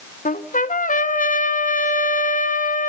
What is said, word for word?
(no speech)